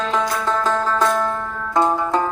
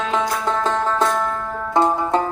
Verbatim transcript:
(no speech)